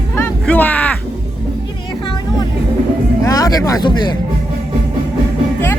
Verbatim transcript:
คือว่าที่นี่เข้านู่นเอาเด็กหน่อยสุดดีเจ็ด